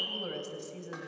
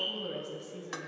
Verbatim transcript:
cooler as the season